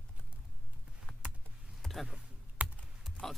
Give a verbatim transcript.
type 好，